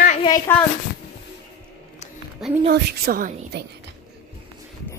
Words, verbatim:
Alright, here he comes. Let me know if you saw anything.